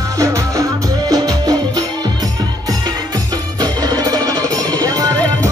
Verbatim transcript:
(no speech)